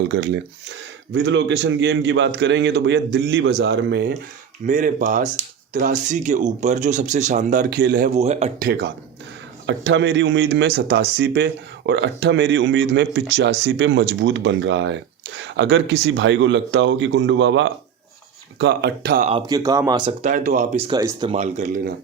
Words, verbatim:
कर लें। With location game की बात करेंगे तो भैया दिल्ली बाज़ार में मेरे पास तिरासी के ऊपर जो सबसे शानदार खेल है वो है अट्ठे का। अट्ठा मेरी उम्मीद में सतासी पे और अट्ठा मेरी उम्मीद में पिचासी पे मजबूत बन रहा है। अगर किसी भाई को लगता हो कि कुंडू बाबा का अट्ठा आपके काम आ सकता है तो आप इसका इस्तेमाल कर लेना।